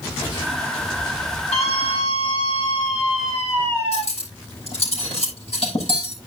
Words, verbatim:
(no speech)